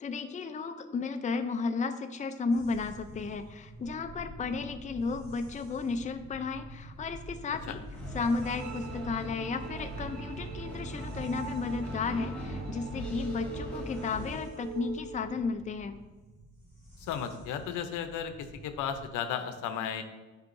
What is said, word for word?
तो देखिए लोग मिलकर मोहल्ला शिक्षण समूह बना सकते हैं जहां पर पढ़े लिखे लोग बच्चों को निशुल्क पढ़ाएं और इसके साथ अच्छा। ही सामुदायिक पुस्तकालय या फिर कंप्यूटर केंद्र शुरू करना भी मददगार है जिससे कि बच्चों को किताबें और तकनीकी साधन मिलते हैं। समझ गया। तो जैसे अगर किसी के पास ज़्यादा समय